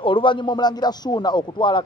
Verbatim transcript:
Oluvannyuma Omulangira Ssuuna okutwala